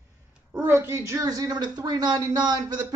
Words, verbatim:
Rookie jersey number three ninety-nine for the